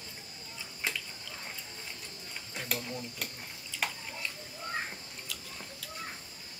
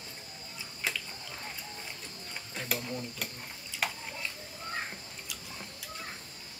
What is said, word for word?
Ay, bangon ko.